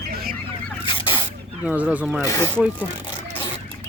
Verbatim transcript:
Вона зразу має пропойку.